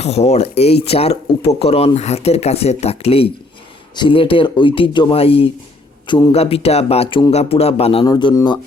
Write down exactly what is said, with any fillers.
ফড় এই চার উপকরণ হাতের কাছে থাকলেই সিলেটের ঐতিহ্যবাহী চুঙ্গা পিঠা বা চুঙ্গা পোড়া বানানোর জন্য